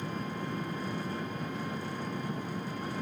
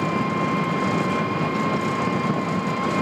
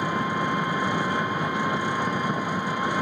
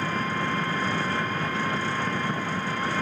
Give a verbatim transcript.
(no speech)